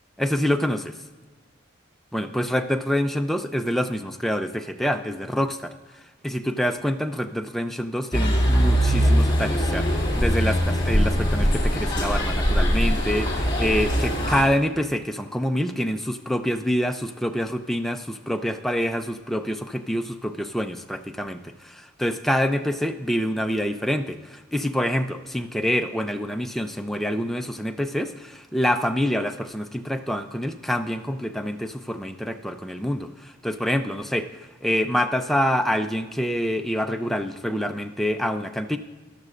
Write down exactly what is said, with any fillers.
Ese sí lo conoces. Bueno, pues Red Dead Redemption dos es de los mismos creadores de G T A, es de Rockstar. Y si tú te das cuenta, en Red Dead Redemption dos tienen muchísimos detalles, o sea, desde las, el aspecto en el que te crece la barba naturalmente, eh, que cada N P C, que son como mil, tienen sus propias vidas, sus propias rutinas, sus propias parejas, sus propios objetivos, sus propios sueños prácticamente. Entonces, cada N P C vive una vida diferente. Y si, por ejemplo, sin querer o en alguna misión se muere alguno de esos N P Cs, la familia o las personas que interactuaban con él cambian completamente su forma de interactuar con el mundo. Entonces, por ejemplo, no sé, eh, matas a alguien que iba regular, regularmente a una cantina.